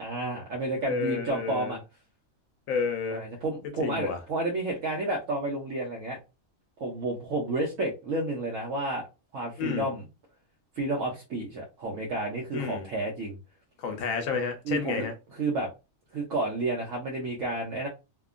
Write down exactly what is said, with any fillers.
อ่าอเมริกันดีมจอมปลอมอ่ะเออผมผมอาจจะผมอาจจะมีเหตุการณ์ที่แบบตอนไปโรงเรียนอะไรเงี้ยผมผมผม respect เรื่องหนึ่งเลยนะว่าความ freedom freedom of speech อะของอเมริกานี่คือของแท้จริงของแท้ใช่ไหมฮะเช่นไงฮะคือแบบคือก่อนเรียนนะครับมันจะมีการไอ้